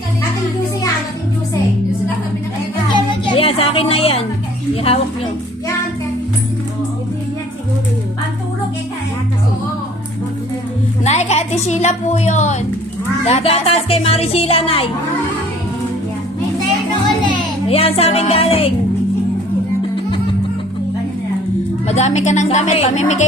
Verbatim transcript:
Ating juice yan, ating juice. Yan, sa akin na yan. Ihawak nyo. Yan. Pantulog eh kaya. Nay, kay Ate Sheila po yun. Datatas kay Mari Sheila, Nay. May tayo na ulit. Yan, sa akin galing. Madami ka ng damit. Pamimigay